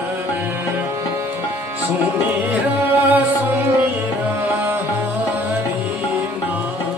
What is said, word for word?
सुमिरा सुमिरा